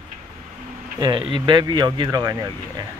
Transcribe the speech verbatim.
예, 이 맵이 여기 들어가 있네, 여기. 예.